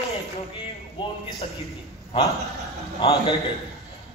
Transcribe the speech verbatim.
क्योंकि वो उनकी सखी थी। हाँ हाँ करेक्ट।